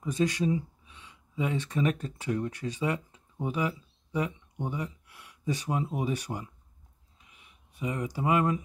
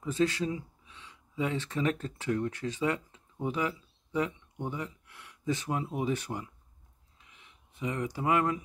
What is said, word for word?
position that is connected to, which is that, or that, that, or that, this one, or this one. So at the moment,